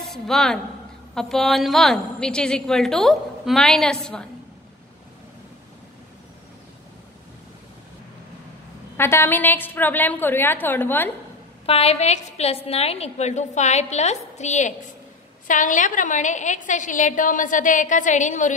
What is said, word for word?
one upon one, which is equal to minus one. आता आम्ही next problem करूया. Third one. Five x plus nine equal to five plus three x. सांगल्याप्रमाणे x आशिल्ले term आसा ते एका साइडीन